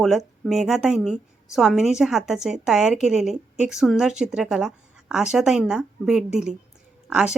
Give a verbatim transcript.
बोलत मेघाताईंनी स्वामिनीच्या हाताचे तयार केलेले एक सुंदर चित्रकला आशाताईंना भेट दिली. आशा